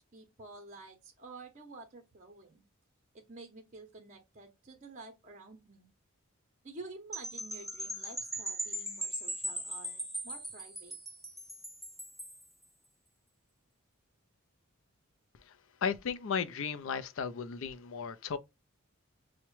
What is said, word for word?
people, lights, or the water flowing. It made me feel connected to the life around me. Do you imagine your dream lifestyle being more social or more private? I think my dream lifestyle would lean more to